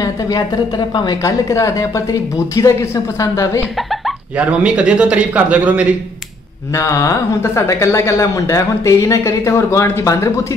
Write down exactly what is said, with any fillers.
ਤੇ ਵਿਆਹ ਤੇਰੇ ਤੇਰੇ ਭਾਵੇਂ ਕੱਲ ਕਰਾ ਦੇ ਪਰ ਤੇਰੀ ਬੂਥੀ ਦਾ ਕਿਸ ਨੂੰ ਪਸੰਦ ਆਵੇ ਯਾਰ ਮੰਮੀ ਕਦੇ ਤਾਂ ਤਾਰੀਫ ਕਰ ਦਿਆ ਕਰੋ ਮੇਰੀ ਨਾ ਹੁਣ ਤਾਂ ਸਾਡਾ ਕੱਲਾ ਕੱਲਾ ਮੁੰਡਾ ਹੈ ਹੁਣ ਤੇਰੀ ਨਾ ਕਰੀ ਤੇ ਹੋਰ ਗਵਾਂਢ ਦੀ ਬਾਂਦਰ ਬੂਥੀ